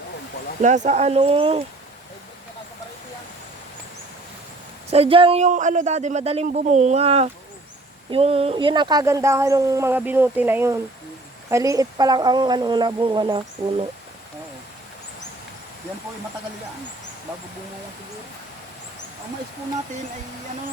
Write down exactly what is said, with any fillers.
Nasa ano? Sadyang yung ano daddy, madaling bumunga. Yung, yun ang kagandahan ng mga binuti na yun. Maliit pa lang ang ano, nabunga na puno. Oo. Yan po ay matagal yan. Bago bumunga siguro. Ang mais po natin ay ano